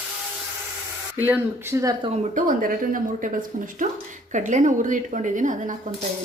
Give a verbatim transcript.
ಇಲ್ಲೊಂದು mixie jar ತೊಗೊಂಡ್ಬಿಟ್ಟು ಒಂದೆರಡರಿಂದ ಮೂರು table ಸ್ಪೂನಷ್ಟು ಕಡಲೆನ ಹುರಿದು ಇಟ್ಕೊಂಡಿದ್ದೀನಿ, ಅದನ್ನು ಹಾಕ್ಕೊತಾ ಇದ್ದೀನಿ.